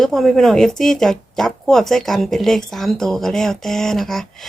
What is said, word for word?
คือพ่อแม่พี่น้อง เอฟ ซี จะจับควบใส่กันเป็นเลขสามตัวก็แล้วแต่นะคะ